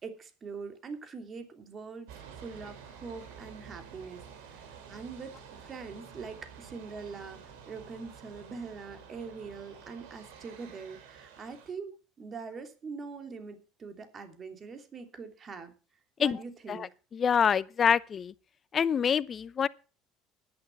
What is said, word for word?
explore, and create worlds full of hope and happiness. And with friends like Cinderella, Rapunzel, Bella, Ariel, and us together, I think there is no limit to the adventures we could have. What do you Exact. think? Yeah, exactly. And maybe one